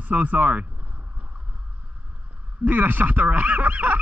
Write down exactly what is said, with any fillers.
So sorry. Dude, I shot the rat.